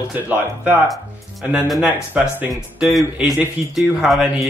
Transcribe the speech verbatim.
filtered like that. And then the next best thing to do is, if you do have any